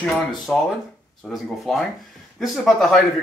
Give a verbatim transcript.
on is solid, so it doesn't go flying. This is about the height of your